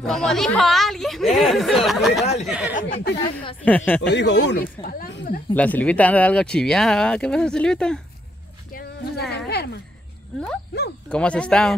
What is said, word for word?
Como dijo alguien. Eso, dijo alguien. O dijo uno. La Silvita anda algo chiviada. ¿Qué pasa, Silvita? ¿No se enferma? No, no. ¿Cómo has estado?